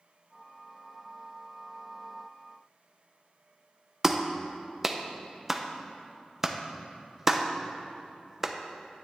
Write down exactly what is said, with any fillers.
(no speech)